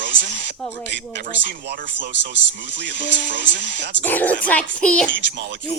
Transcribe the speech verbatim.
Frozen? Oh, wait, Repeat. Whoa, Ever what? seen water flow so smoothly it looks frozen? That's called it looks like Each molecule